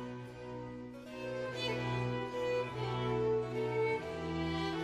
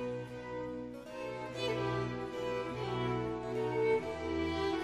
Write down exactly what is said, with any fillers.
(no speech)